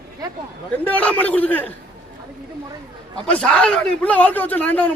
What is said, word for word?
ரெண்டு இடம் பண்ணி கொடுத்துட்டேன். அப்ப சார் புள்ள வாழ்க்கை வச்சு நான் என்ன